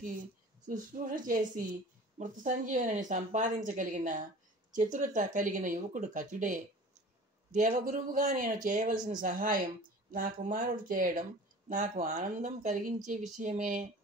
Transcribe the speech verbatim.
కి శుశ్రూష చేసి మృత సంజీవనిని సంపాదించగలిగిన చతురత కలిగిన యువకుడు కచుడే. దేవగురువుగా నేను చేయవలసిన సహాయం నా కుమారుడు చేయడం నాకు ఆనందం కలిగించే విషయమే.